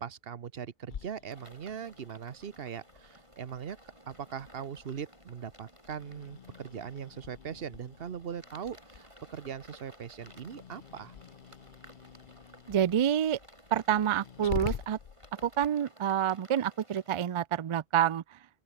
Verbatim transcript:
pas kamu cari kerja emangnya gimana sih? Kayak emangnya k apakah kamu sulit mendapatkan pekerjaan yang sesuai passion? Dan kalau boleh tahu pekerjaan sesuai passion ini apa? Jadi pertama aku lulus at aku kan, eee, mungkin aku ceritain latar belakang